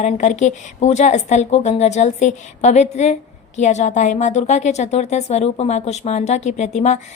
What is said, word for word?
धारण करके पूजा स्थल को गंगा जल से पवित्र किया जाता है। माँ दुर्गा के चतुर्थ स्वरूप माँ कुष्मांडा की प्रतिमा